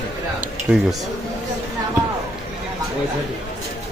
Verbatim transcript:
ঠিক আছে।